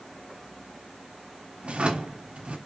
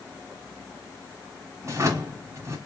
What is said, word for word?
(no speech)